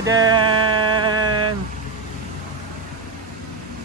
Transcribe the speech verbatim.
then